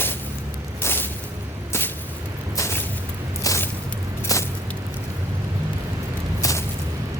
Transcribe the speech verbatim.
(no speech)